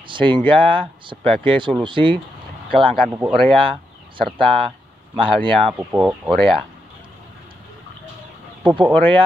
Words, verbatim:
sehingga sebagai solusi kelangkaan pupuk urea serta mahalnya pupuk urea. Pupuk urea